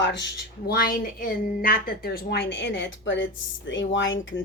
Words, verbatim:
wine in, not that there's wine in it, but it's a wine container.